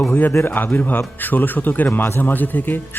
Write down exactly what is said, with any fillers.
ভূঁইয়াদের আবির্ভাব ষোলো শতকের মাঝামাঝি থেকে